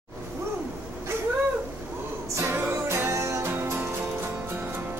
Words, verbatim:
Woo. Woo. Woo. Tune in.